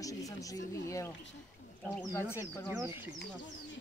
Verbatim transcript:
Našli sam živi, evo, u dvadeset prvom vjeku.